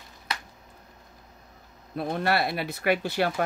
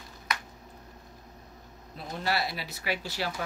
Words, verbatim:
Noong una, na-describe ko siyang